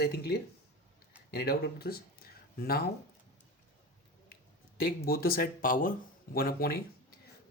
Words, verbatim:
I think clear? Any doubt about this? Now take both the side power one upon a.